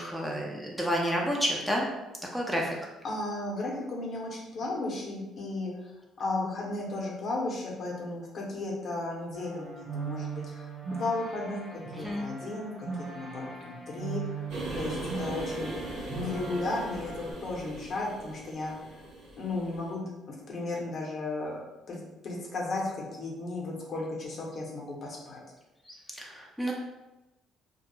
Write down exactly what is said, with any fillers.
э, два нерабочих, да? Такой график? А, график у меня очень плавающий, и, а, выходные тоже плавающие, поэтому в какие-то недели у меня там может быть два выходных, в какие-то Мгм. один, в какие-то, наоборот, там три. То есть это очень нерегулярно, и это вот тоже мешает, потому что я, ну, не могу д в примерно даже пред предсказать, в какие дни, вот сколько часов я смогу поспать. Ну